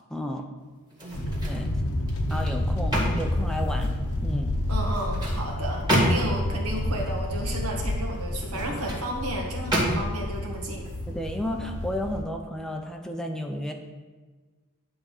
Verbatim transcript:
哦，对，然后有空有空来玩，嗯嗯嗯，好的，肯定肯定会的，我就申到签证我就去，反正很方便，真的很方便，就这么近。对对，因为我有很多朋友他住在纽约。